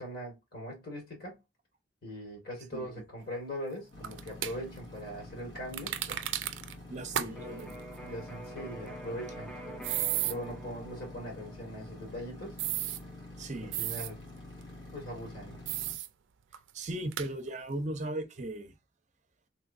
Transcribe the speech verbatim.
zona como es turística y casi sí. todo se compra en dólares, como que aprovechan para hacer el cambio. Las sí, aprovechan. Luego no, no se pone atención a esos detallitos. Sí. Al final, pues abusan. Sí, pero ya uno sabe que